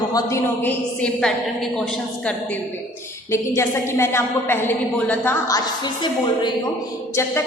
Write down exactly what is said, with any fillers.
बहुत दिन हो गए सेम पैटर्न के क्वेश्चंस करते हुए, लेकिन जैसा कि मैंने आपको पहले भी बोला था, आज फिर से बोल रही हूँ, जब तक